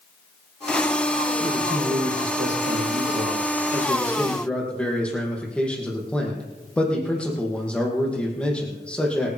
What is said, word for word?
Throughout the various ramifications of the plant, but the principal ones are worthy of mention, such as